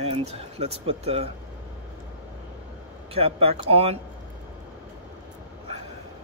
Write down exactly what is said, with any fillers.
And let's put the cap back on.